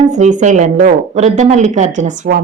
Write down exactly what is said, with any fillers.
శ్రీశైలంలో వృద్ధ మల్లికార్జున స్వామి